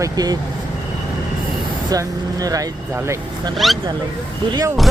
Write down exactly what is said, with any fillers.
पैकी सनराईज झालंय सनराईज झालंय सूर्य